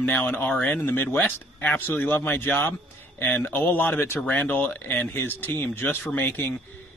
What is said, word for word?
I'm now an R N in the Midwest. Absolutely love my job and owe a lot of it to Randall and his team just for making